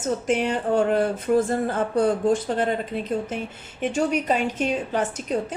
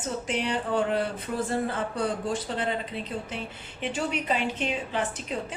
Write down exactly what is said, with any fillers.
होते हैं और फ्रोज़न आप गोश्त वगैरह रखने के होते हैं या जो भी काइंड के प्लास्टिक के होते हैं